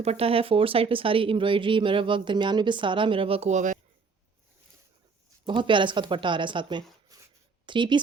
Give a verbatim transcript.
दुपट्टा है। Four side पे सारी एम्ब्रॉयडरी, मिरर वर्क, दरमियान में भी सारा मिरर वर्क हुआ हुआ है। बहुत प्यारा इसका दुपट्टा आ रहा है साथ में। Three piece